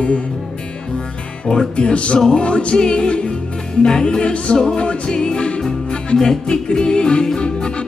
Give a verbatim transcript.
Ότι ζώγει, ναι ζώγει, ναι τικρή.